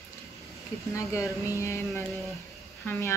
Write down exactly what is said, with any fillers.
कितना गर्मी है, मैंने हम यहाँ